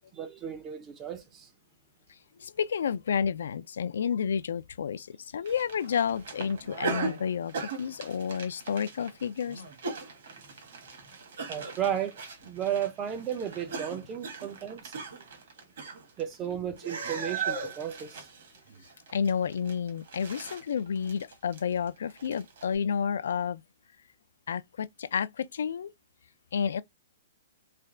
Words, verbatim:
but through individual choices. Speaking of grand events and individual choices, have you ever delved into any biographies or historical figures? I've tried, but I find them a bit daunting sometimes. There's so much information to process. I know what you mean. I recently read a biography of Eleanor of Aquit- Aquitaine, and it